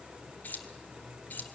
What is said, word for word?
(no speech)